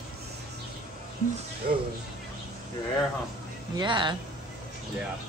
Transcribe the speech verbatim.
Your hair, huh? Yeah. Yeah.